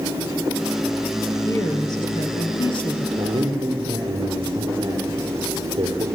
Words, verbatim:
Here is what I can do.